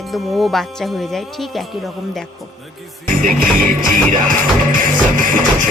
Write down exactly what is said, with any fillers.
একদম ও বাচ্চা হয়ে যায়, ঠিক একই রকম দেখো।